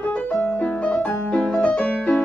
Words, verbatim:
(no speech)